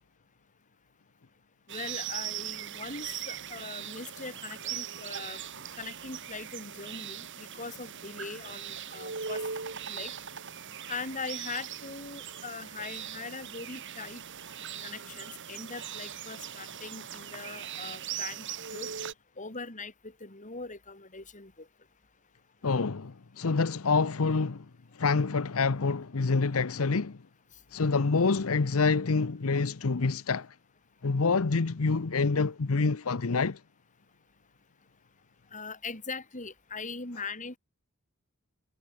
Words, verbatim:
Well, I once uh, missed a connecting uh, connecting flight in Germany because of delay on uh, first leg, and I had to uh, I had a very tight connections. End up like uh, starting in the uh, Frankfurt overnight with no accommodation booked. Oh, so that's awful. Frankfurt Airport, isn't it actually? So, the most exciting place to be stuck. What did you end up doing for the night? Uh, exactly, I managed